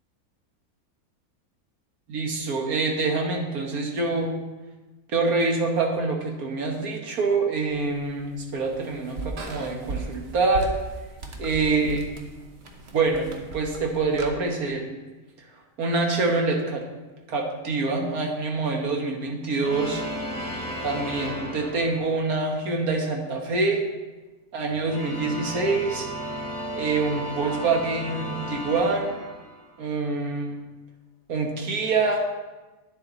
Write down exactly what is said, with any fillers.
Listo, eh, déjame entonces yo, yo reviso acá con lo que tú me has dicho. Eh, espera, termino acá como de consultar. Eh, bueno, pues te podría ofrecer una Chevrolet Ca- Captiva, año modelo dos mil veintidós. También te tengo una Hyundai Santa Fe, año dos mil dieciséis, eh, un Volkswagen Tiguan, mm, un Kia